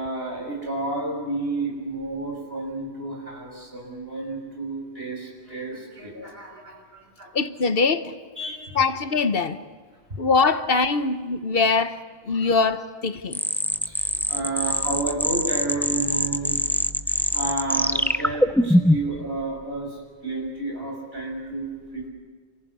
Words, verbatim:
Uh, it all be more fun to have someone to taste taste with. It's a date. Saturday then. What time were you thinking? Uh, how about around noon? Uh, that gives uh, us plenty of time to prepare.